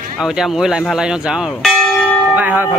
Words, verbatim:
আৰু এতিয়া মই লাইন ভাল লাইনত যাওঁ আৰু ককাই হয়